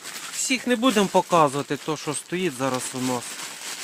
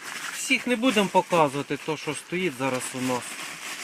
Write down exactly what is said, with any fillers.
Всіх не будемо показувати, то що стоїть зараз у нас.